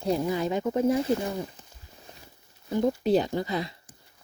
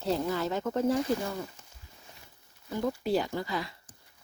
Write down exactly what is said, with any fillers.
แห้งง่ายไว้เพราะเป็นยังพี่น้องมันบ่เปียกนะคะ